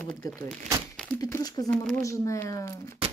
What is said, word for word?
вот готовить. И петрушка замороженная